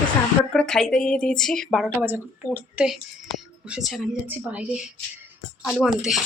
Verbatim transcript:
স্নান পান করে খাই দাইয়ে দিয়েছি, বারোটা বাজে এখন পড়তে বসেছে। আমি যাচ্ছি বাইরে আলু আনতে।